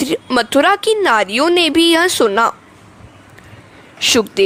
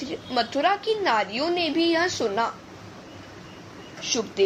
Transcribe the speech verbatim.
मथुरा की नारियों ने भी यह सुना। शुकदेव